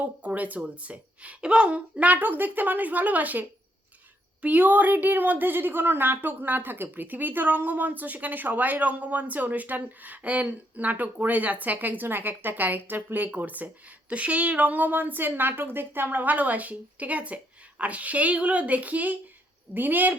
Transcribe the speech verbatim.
করে চলছে এবং নাটক দেখতে মানুষ ভালোবাসে। পিওরিটির মধ্যে যদি কোনো নাটক না থাকে, পৃথিবী তো রঙ্গমঞ্চ, সেখানে সবাই রঙ্গমঞ্চে অনুষ্ঠান নাটক করে যাচ্ছে, এক একজন এক একটা ক্যারেক্টার প্লে করছে, তো সেই রঙ্গমঞ্চের নাটক দেখতে আমরা ভালোবাসি, ঠিক আছে। আর সেইগুলো দেখি দিনের